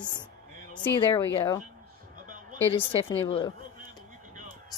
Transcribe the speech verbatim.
See, there we go. It is Tiffany blue.